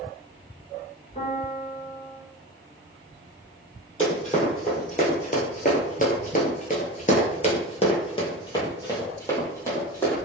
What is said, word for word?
(no speech)